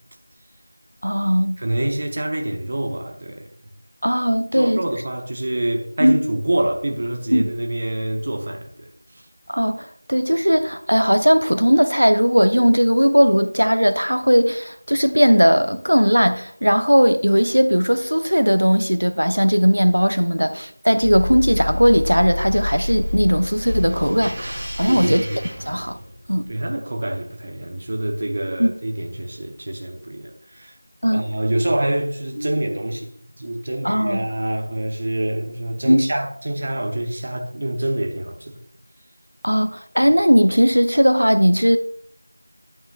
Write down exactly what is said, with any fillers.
可能一些加热一点肉吧，对。哦，肉肉的对，话，就是它已经煮过了，并不是说直接在那边做饭。对，哦，对，就是呃，好像普通的菜如果用这个微波炉加热，它会就是变得更烂。然后有一些比如说酥脆的东西，对吧？像这个面包什么的，在这个空气炸锅里炸着，它就还是那种酥脆的口感，然对后就对对对很好。嗯对，它的口感还是不太一样。你说的这个这一嗯点确实确实很不一样。啊、嗯，有时候还会就是蒸点东西，就是蒸鱼哦啊，或者是说蒸虾，蒸虾，我觉得虾用蒸的也挺好吃的。哦，哎，那你平时吃的话，你是